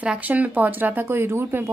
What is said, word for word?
fraction में पहुंच रहा था, कोई रूट में